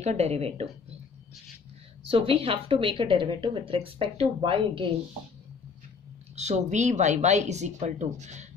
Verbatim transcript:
a derivative. So we have to make a derivative with respect to y again. So v y y is equal to